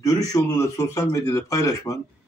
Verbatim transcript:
dönüş yolunu da sosyal medyada paylaşman